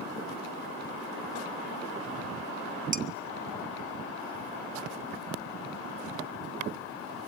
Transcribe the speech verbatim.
(no speech)